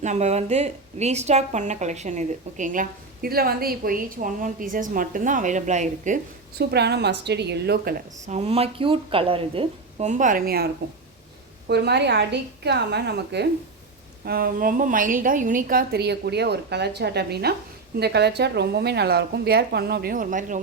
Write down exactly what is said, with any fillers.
நம்ம வந்து ரீஸ்டாக் பண்ண கலெக்ஷன் இது. ஓகேங்களா, இதில் வந்து இப்போ ஈச் ஒன் ஒன் பீசஸ் மட்டும்தான் அவைலபிளாக இருக்குது. சூப்பரான மஸ்டர்ட் எல்லோ கலர், செம்ம க்யூட் கலர். இது ரொம்ப அருமையாக இருக்கும். ஒரு மாதிரி அடிக்காமல் நமக்கு ரொம்ப மைல்டாக யூனிக்காக தெரியக்கூடிய ஒரு கலர் சார்ட் அப்படின்னா இந்த கலர் சார்ட் ரொம்பவுமே நல்லாயிருக்கும். வேர் பண்ணோம் அப்படின்னு ஒரு மாதிரி ரொம்ப